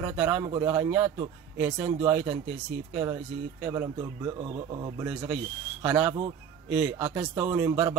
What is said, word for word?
Taraami godhe kan nyaattu eessan du'aa tante siif qeebalamtu obboleessa kiyya. Kanaafuu akkas ta'uun hin barbaadu.